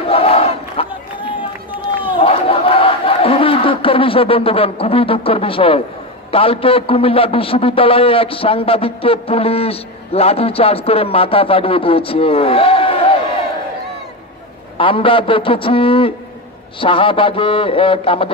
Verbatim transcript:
খুবই দুঃখের বিষয় বন্ধুগণ, খুবই দুঃখের বিষয়। কালকে কুমিল্লা বিশ্ববিদ্যালয়ে এক সাংবাদিককে পুলিশ লাঠিচার্জ করে মাথা ফাটিয়ে দিয়েছে। আমরা দেখেছি শাহবাগে এক আমাদের